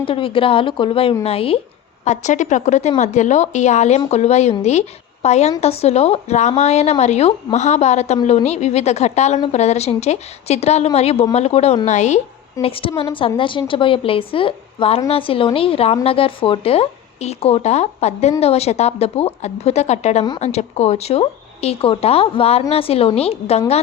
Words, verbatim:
హనుమంతుడి విగ్రహాలు కొలువై ఉన్నాయి. పచ్చటి ప్రకృతి మధ్యలో ఈ ఆలయం కొలువై ఉంది. పై అంతస్తులో రామాయణ మరియు మహాభారతంలోని వివిధ ఘట్టాలను ప్రదర్శించే చిత్రాలు మరియు బొమ్మలు కూడా ఉన్నాయి. నెక్స్ట్ మనం సందర్శించబోయే ప్లేస్ వారణాసిలోని రామ్నగర్ ఫోర్ట్. ఈ కోట పద్దెనిమిదవ శతాబ్దపు అద్భుత కట్టడం అని చెప్పుకోవచ్చు. ఈ కోట వారణాసిలోని గంగా